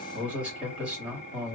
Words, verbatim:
Moses campus now? Oh,